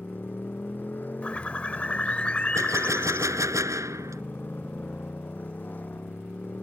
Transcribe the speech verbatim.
(no speech)